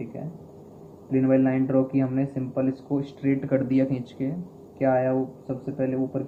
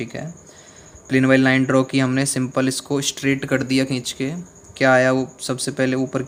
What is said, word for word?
ठीक है, प्लेन वाली लाइन ड्रॉ की हमने, सिंपल इसको स्ट्रेट कर दिया खींच के, क्या आया वो सबसे पहले ऊपर